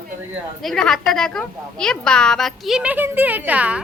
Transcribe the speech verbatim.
একটু হাতটা দেখো। এ বাবা কি মেহেন্দি এটা।